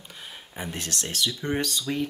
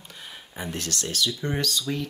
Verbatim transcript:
and this is a superior suite